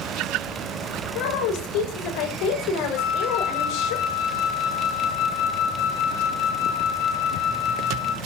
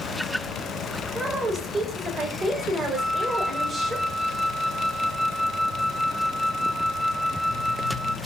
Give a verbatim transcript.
No, speaks as if I fainted. I was ill, and I'm sure.